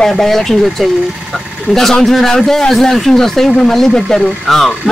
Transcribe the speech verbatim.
By elections వచ్చాయి, ఇంకా సంవత్సరం రావితే అసలు ఎలక్షన్స్ వస్తాయి. ఇప్పుడు మళ్ళీ పెట్టారు.